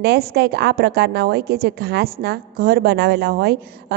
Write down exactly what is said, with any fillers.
nest કંઈક આ પ્રકારના હોય કે જે ઘાસના ઘર બનાવેલા હોય